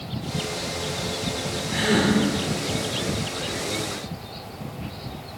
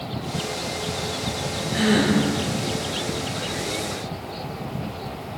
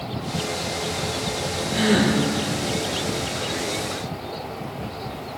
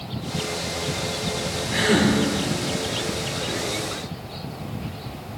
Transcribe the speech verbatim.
(no speech)